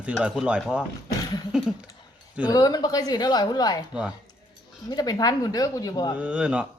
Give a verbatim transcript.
ซื้อลอยคุณลอยเพราะเออมันบ่เคยซื้อเด้อลอยคุณลอยไม่จะเป็นพันคุณเด้อกูอยู่บ่เออเนาะ